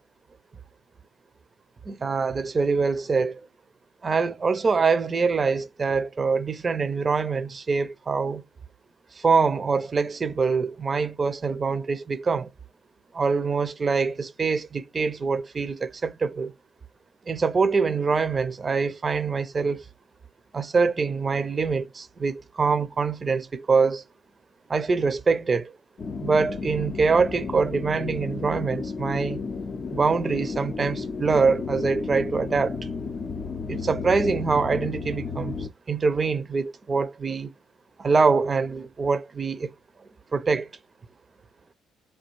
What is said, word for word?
Yeah, that's very well said. And also, I've realized that uh, different environments shape how firm or flexible my personal boundaries become, almost like the space dictates what feels acceptable. In supportive environments, I find myself asserting my limits with calm confidence because I feel respected. But in chaotic or demanding environments, my boundaries sometimes blur as I try to adapt. It's surprising how identity becomes intertwined with what we allow and what we protect.